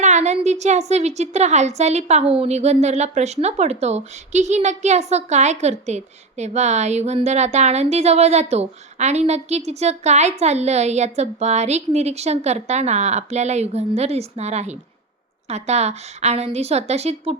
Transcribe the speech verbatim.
आनंदीचे असे विचित्र हालचाली पाहून युगंधरला प्रश्न पडतो की ही नक्की असं काय करते. तेव्हा युगंधर आता आनंदीजवळ जातो आणि नक्की तिचं काय चाललं याचं बारीक निरीक्षण करताना आपल्याला युगंधर दिसणार आहे. आता आनंदी स्वतःशीच